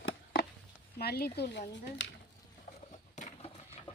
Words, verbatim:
மல்லித்தூள் வந்து